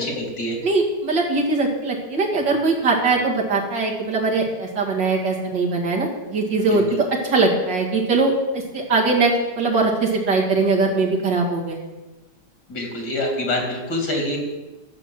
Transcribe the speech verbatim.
अच्छी दिखती है। नहीं, मतलब ये चीज़ अच्छी लगती है ना कि अगर कोई खाता है तो बताता है कि मतलब अरे कैसा बना है, कैसा नहीं बना है ना? ये चीज़ें होती हैं बिल्कुल। तो अच्छा लगता है कि चलो इससे आगे नेक्स्ट मतलब और अच्छे से ट्राई करेंगे अगर मे बी खराब हो गया। बिल्कुल, ये आपकी बात बिल्कुल सही है।